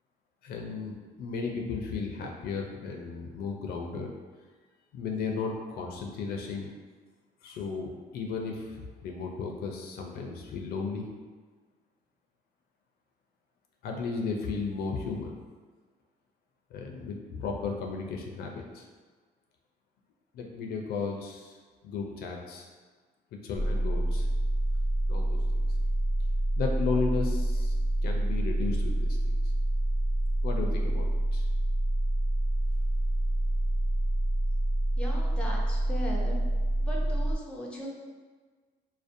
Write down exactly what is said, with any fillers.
and many people feel happier and more grounded when they're not constantly rushing. So even if remote workers sometimes feel lonely, at least they feel more human. And with proper communication habits like video calls, group chats, virtual hangouts, and all those things, that loneliness can be reduced with these things. What do you think about it? Yeah, that's fair. But those virtual